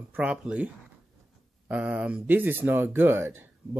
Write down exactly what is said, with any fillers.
properly. Um, this is not good. But